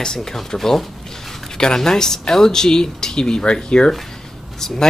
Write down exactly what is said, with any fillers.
Nice and comfortable. You've got a nice L G T V right here. Some nice